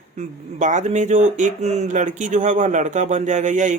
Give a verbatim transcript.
बाद में जो एक लड़की जो है वह लड़का बन जाएगा या